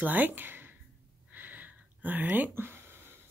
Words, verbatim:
like. All right.